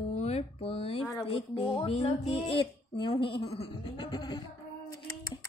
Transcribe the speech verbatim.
Một với thích đi bin thì ít nhiều hi